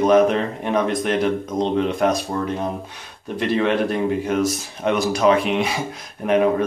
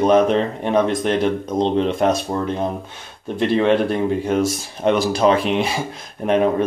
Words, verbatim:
leather, and obviously I did a little bit of fast forwarding on the video editing because I wasn't talking and I don't really